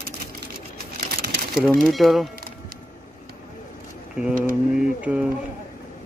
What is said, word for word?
kilometre kilometre